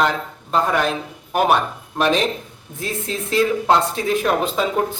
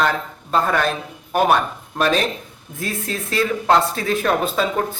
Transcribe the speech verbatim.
আর Bahrain, Oman, মানে জিসিসির পাঁচটি দেশে অবস্থান করছে।